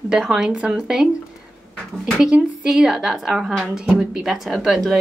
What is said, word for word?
behind something. If you can see that that's our hand, he would be better, but